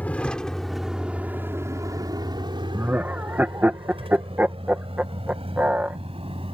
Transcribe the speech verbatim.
(no speech)